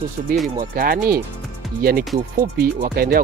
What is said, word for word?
tusubiri mwakani. Yani kiufupi wakaendelea